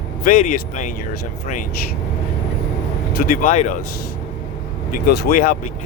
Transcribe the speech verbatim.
very Spaniards and French to divide us, because we have become